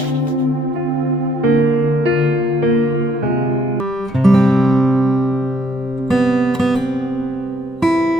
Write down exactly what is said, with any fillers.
(no speech)